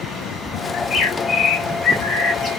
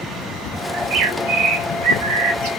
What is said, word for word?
(no speech)